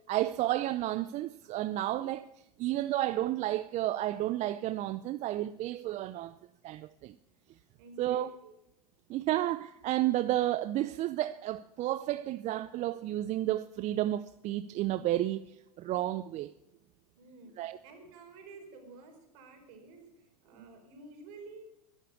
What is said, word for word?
I saw your nonsense. Uh, now, like, even though I don't like your, I don't like your nonsense, I will pay for your nonsense, kind of thing. So yeah, and the, the this is the a perfect example of using the freedom of speech in a very wrong way, Hmm. right? And nowadays, the worst part is uh, usually